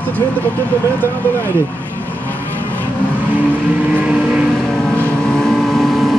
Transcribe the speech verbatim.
achtentwintig op dit moment aan de leiding.